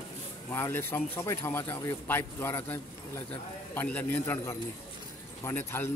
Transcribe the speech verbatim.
उहाँहरूले सबै ठाउँमा चाहिँ अब यो पाइपद्वारा चाहिँ यसलाई चाहिँ पानीलाई नियन्त्रण गर्ने भन्ने थाल्नु